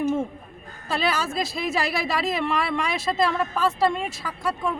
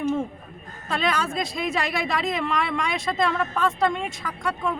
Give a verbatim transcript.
মুখ, তাহলে আজকে সেই জায়গায় দাঁড়িয়ে মা মায়ের সাথে আমরা পাঁচটা মিনিট সাক্ষাৎ করব,